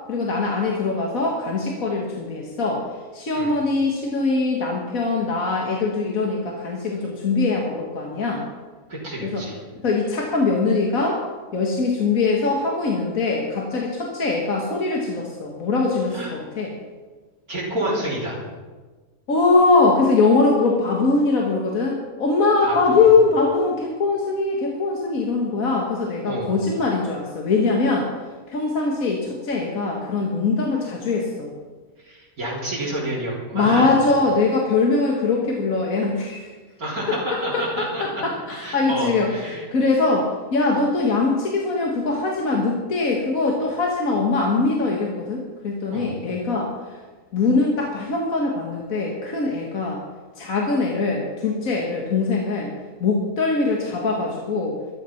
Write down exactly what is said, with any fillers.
그리고 나는 안에 들어가서 간식거리를 준비했어. 시어머니, 시누이, 남편, 나, 애들도 이러니까 간식을 좀 준비해야 먹을 거 아니야. 그치, 그래서, 그치. 그래서 이 착한 며느리가 열심히 준비해서 하고 있는데 갑자기 첫째 애가 소리를 질렀어. 뭐라고 질렀을 것 같아? 개코원숭이다. 어, 그래서 영어로 그걸 바분이라고 그러거든. 엄마, 바분, 바분, 개코원숭이, 개코원숭이 이러는 거야. 그래서 내가 어. 거짓말인 줄 알았어. 왜냐면 평상시 첫째 애가 그런 농담을 자주 했어. 양치기 소년이었구만. 맞아, 내가 별명을 그렇게 불러 애한테. 알지? 어. 그래서 야, 너 또 양치기 소년 그거 하지마, 늑대 그거 또 하지마, 엄마 안 믿어 이랬거든. 그랬더니 애가 문을 딱 현관을 봤는데 큰 애가 작은 애를, 둘째 애를, 동생을 목덜미를 잡아가지고